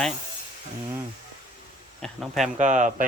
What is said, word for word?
อืมน้องแพมก็ไป